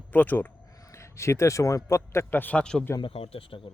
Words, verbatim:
প্রচুর। শীতের সময় প্রত্যেকটা শাকসবজি আমরা খাওয়ার চেষ্টা করব।